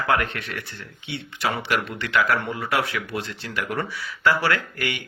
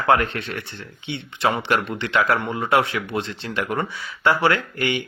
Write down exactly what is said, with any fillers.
পা রেখে এসেছে, কি চমৎকার বুদ্ধি, টাকার মূল্যটাও সে বোঝে, চিন্তা করুন। তারপরে এই